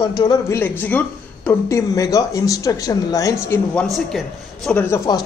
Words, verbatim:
controller will execute twenty mega instruction lines in one second. So that is the fast